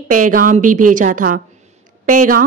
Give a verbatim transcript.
पैगाम भी भेजा था। पैगाम